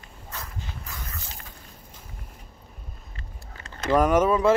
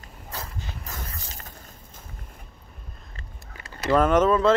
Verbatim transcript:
You want another one, buddy?